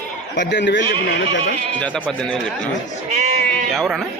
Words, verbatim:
పద్దెనిమిది వేలు చెప్పినా జత జత పద్దెనిమిది వేలు చెప్పినా ఎవరన్నా